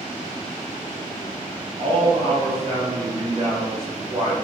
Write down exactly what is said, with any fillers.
all our family read out